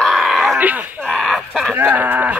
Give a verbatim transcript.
Ah! Ah!